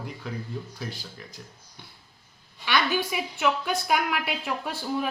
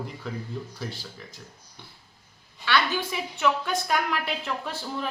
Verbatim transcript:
ખરીદીઓ થઈ શકે છે। આ દિવસે ચોક્કસ કામ માટે ચોક્કસ મુહૂર્ત